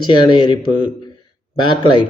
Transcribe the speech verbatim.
தொடர்ச்சியான எரிப்பு, பேக்லைட்